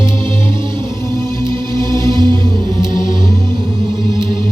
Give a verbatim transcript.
(no speech)